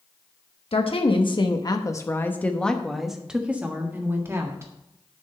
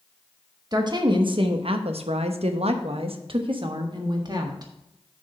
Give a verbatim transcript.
D'Artagnan, seeing Athos rise, did likewise, took his arm, and went out.